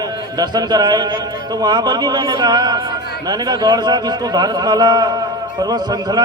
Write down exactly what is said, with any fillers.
दर्शन कराए। तो वहाँ पर भी मैंने कहा मैंने कहा गौड़ साहब इसको भारतमाला पर्वत श्रृंखला